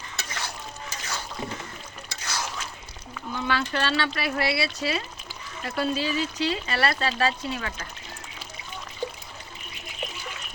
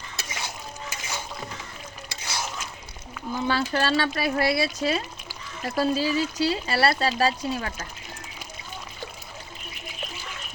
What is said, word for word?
আমার মাংস রান্না প্রায় হয়ে গেছে। এখন দিয়ে দিচ্ছি এলাচ আর দারচিনি বাটা।